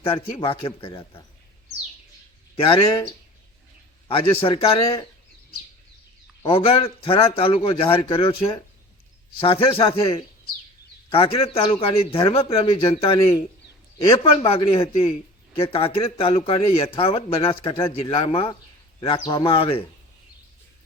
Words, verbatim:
વિસ્તારથી વાકેફ કર્યા હતા. ત્યારે આજે સરકારે ઓગળ થરાદ તાલુકો જાહેર કર્યો છે. સાથે સાથે કાંકરેજ તાલુકાની ધર્મપ્રેમી જનતાની એ પણ માગણી હતી કે કાંકરેજ તાલુકાને યથાવત બનાસકાંઠા જિલ્લામાં રાખવામાં આવે.